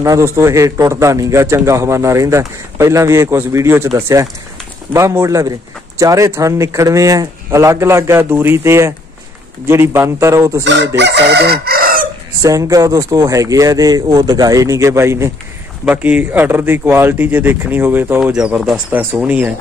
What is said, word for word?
ना दोस्तों ये टुटदा नहीं गा, चंगा हवाना रहिंदा। पहला भी एक उस वीडियो च दस्सिया। बाह मोड़ ला वीरे, चारे थन निखड़वे है, अलग अलग है, दूरी ते है। जिहड़ी बनतर वो तुसीं देख सकते हो। सिंग दोस्तों हैगे आ दे, वो दगाए नहीं गए बाई ने। बाकी अडर की क्वालिटी जे देखनी होवे तो वो जबरदस्त है, सोहनी है।